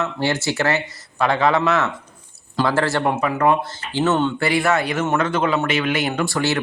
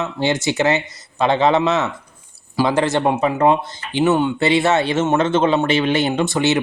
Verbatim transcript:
முயற்சிக்கிறேன். பல காலமாக மந்திர ஜபம் பண்ணுறோம், இன்னும் பெரிதாக எதுவும் உணர்ந்து கொள்ள முடியவில்லை என்றும் சொல்லியிருப்பார்.